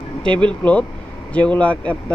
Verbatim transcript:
table cloth যেগুলো